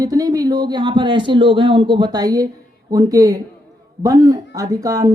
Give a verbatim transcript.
जितने भी लोग यहाँ पर ऐसे लोग हैं उनको बताइए उनके वन अधिकार